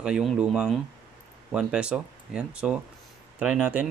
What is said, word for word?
yung lumang one peso. Ayan. So, try natin.